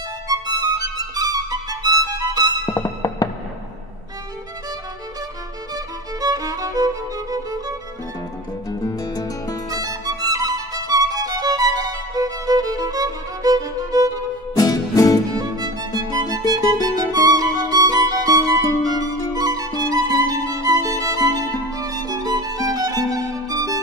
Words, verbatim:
(no speech)